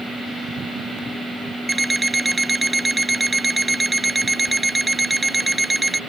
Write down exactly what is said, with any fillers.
(no speech)